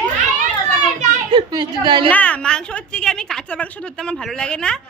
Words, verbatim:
না মাংস হচ্ছে কি আমি কাঁচা মাংস ধরতে আমার ভালো লাগে না,